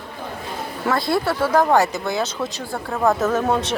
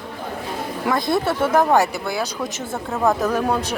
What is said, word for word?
Мохіто, то давайте, бо я ж хочу закривати. Лимон же